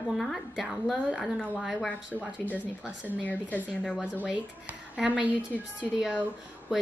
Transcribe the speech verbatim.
Well, not download. I don't know why. We're actually watching Disney Plus in there because Xander was awake. I have my YouTube studio, which